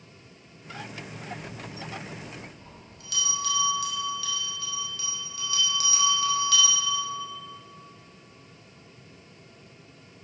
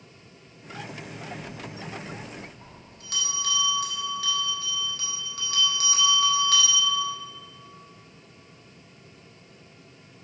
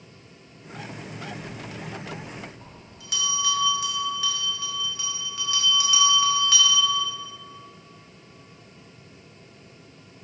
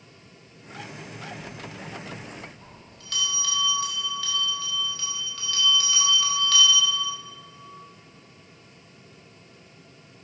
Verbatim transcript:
(no speech)